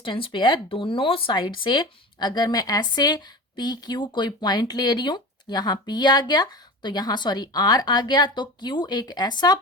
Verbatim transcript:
distance पे है, दोनों साइड से अगर मैं ऐसे पी क्यू कोई पॉइंट ले रही हूँ, यहाँ पी आ गया तो यहाँ सॉरी आर आ गया, तो क्यू एक ऐसा